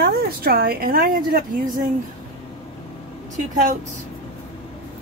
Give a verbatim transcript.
Now that it's dry, and I ended up using two coats,